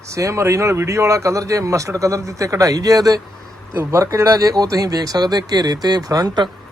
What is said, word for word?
same original video ਵਾਲਾ colour ਜੇ mustard colour ਦੇ ਉੱਤੇ ਕਢਾਈ ਜੇ ਇਹਦੇ ਤੇ ਵਰਕ ਜਿਹੜਾ ਜੇ ਉਹ ਤੁਸੀਂ ਦੇਖ ਸਕਦੇ ਘੇਰੇ ਤੇ ਫਰੰਟ